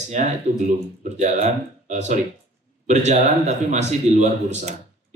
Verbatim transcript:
itu belum berjalan, uh, sorry, berjalan tapi masih di luar bursa.